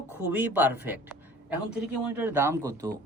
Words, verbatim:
খুবই পারফেক্ট। এখন থ্রি কে মনিটরের দাম কত?